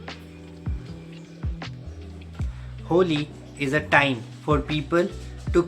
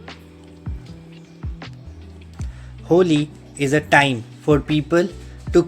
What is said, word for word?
Holi is a time for people to